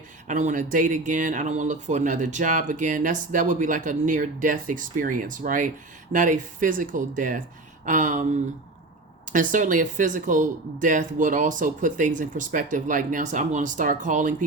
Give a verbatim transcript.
I don't want to date again. I don't want to look for another job again. That's that would be like a near death experience, right? Not a physical death. Um, and certainly a physical death would also put things in perspective. Like now, so I'm going to start calling people.